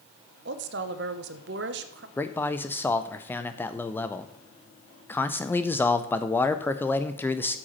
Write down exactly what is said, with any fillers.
Old Stolliver was a boorish... Great bodies of salt are found at that low level, constantly dissolved by the water percolating through the